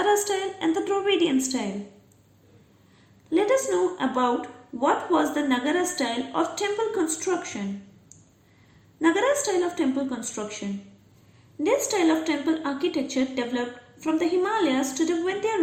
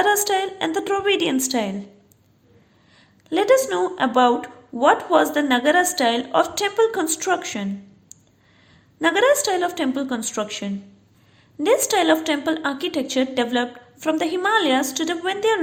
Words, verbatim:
style and the Dravidian style. Let us know about what was the Nagara style of temple construction. Nagara style of temple construction. This style of temple architecture developed from the Himalayas to the Vindhya